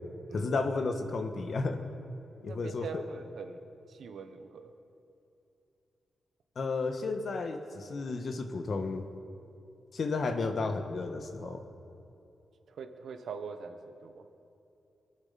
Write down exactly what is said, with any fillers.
可是大部分都是空地啊，也不能说。那边现在温很气温如何？呃，现在只是就是普通，现在还没有到很热的时候。会会超过三十度吗？